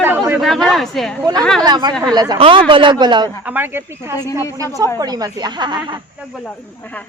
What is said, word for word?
বলক বলক আমাৰ পিঠা চিঠা চব কৰিম আজি